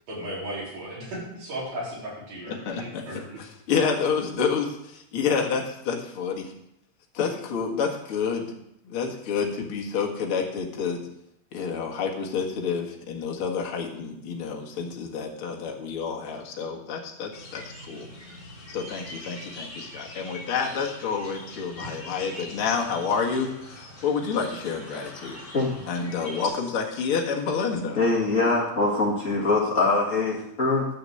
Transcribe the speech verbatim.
but my wife would. So I'll pass it back to you. Yeah, those, those, yeah, that's, that's funny. That's cool. That's good. That's good to be so connected to, you know, hypersensitive and those other heightened, you know, senses that uh, that we all have. So that's that's that's cool. So thank you, thank you, thank you, Scott. And with that, let's go over to Maya. Maya, good now. How are you? What would you like to share in gratitude? Hey. And uh, welcome, Zakia and Belinda. Hey, yeah, welcome to both. Uh, hey, everyone.